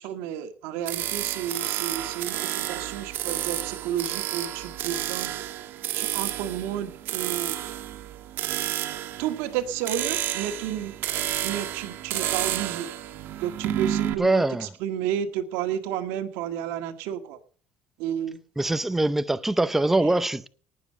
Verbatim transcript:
Non, mais en réalité, c'est c'est- c'est une consultation, je pourrais dire, psychologique où tu te sens, tu entres en mode où tout peut être sérieux, mais, tout, mais tu, tu n'es pas obligé. Donc tu peux simplement Ouais. t'exprimer, te parler toi-même, parler à la nature, quoi. Et Mais c'est, mais, mais t'as tout à fait raison. Ouais, je suis